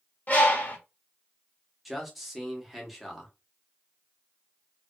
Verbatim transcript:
Just seen Henshaw.